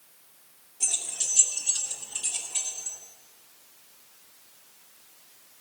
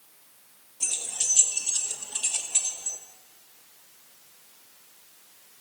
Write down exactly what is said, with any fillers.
(no speech)